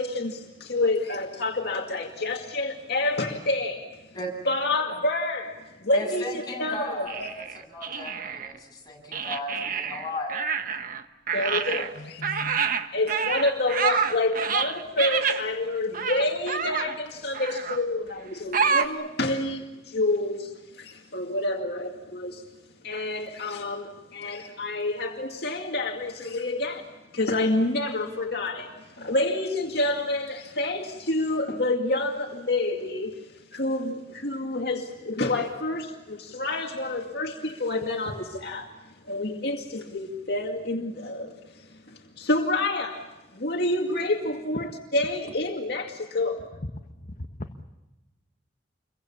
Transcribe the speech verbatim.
to it, uh, talk about digestion, everything. Bob Byrne, ladies and gentlemen. It's one of the most, like, monitors I learned way back in Sunday school when I was a little bitty Jules, or whatever it was. And, um, and I have been saying that recently again, because I never forgot it. Ladies and gentlemen, thanks to the young lady who who has who I first Soraya is one of the first people I met on this app, and we instantly fell in love. Soraya, what are you grateful for today in Mexico?